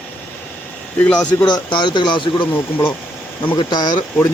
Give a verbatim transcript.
ഈ ഗ്ലാസ്സിൽ കൂടെ താഴത്തെ ഗ്ലാസ്സിൽ കൂടെ നോക്കുമ്പോഴോ നമുക്ക് ടയർ ഒടിഞ്ഞ്